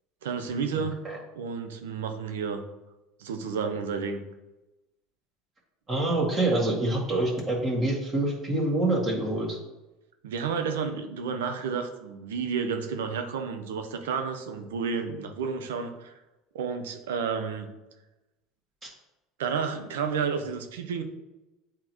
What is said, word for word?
zahlen uns die Miete und machen hier sozusagen unser Ding. Ah, okay, also ihr habt euch ein Airbnb für vier Monate geholt. Wir haben halt erstmal drüber nachgedacht, wie wir ganz genau herkommen und so was der Plan ist und wo wir nach Wohnungen schauen. Und ähm, danach kamen wir halt auf dieses Peeping